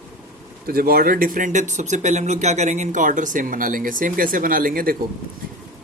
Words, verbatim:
तो जब order different है तो सबसे पहले हम लोग क्या करेंगे, इनका ऑर्डर सेम बना लेंगे। सेम कैसे बना लेंगे, देखो